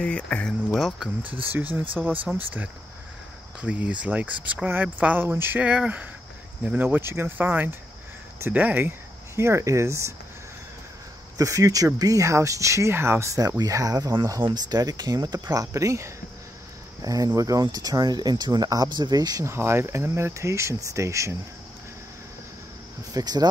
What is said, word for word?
And welcome to the Susan and Solis homestead. Please like, subscribe, follow, and share. You never know what you're going to find. Today, here is the future bee house, tree house that we have on the homestead. It came with the property. And we're going to turn it into an observation hive and a meditation station. We'll fix it up.